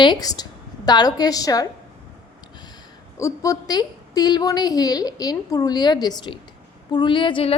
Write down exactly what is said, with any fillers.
next Dwarakeswar, উৎপত্তি তিলবনী hill in Purulia district, Purulia জেলা